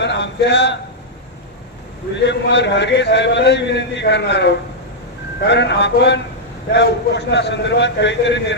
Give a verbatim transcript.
आमच्या विजयकुमार घाडगे साहेबांनाही विनंती करणार आहोत, कारण आपण त्या उपोषणा संदर्भात काहीतरी